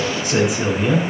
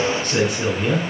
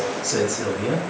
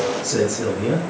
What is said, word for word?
said Sylvia.